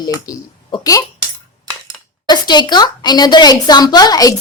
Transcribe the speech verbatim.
Okay, let's take a, another example.